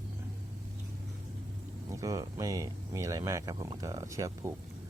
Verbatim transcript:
นี่ก็ไม่มีอะไรมากครับผมก็เชือกผูก